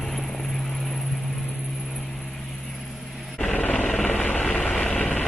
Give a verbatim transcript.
(no speech)